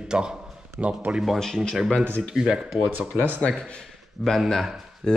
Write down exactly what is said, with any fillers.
Itt a nappaliban sincsenek bent, ez itt üvegpolcok lesznek, benne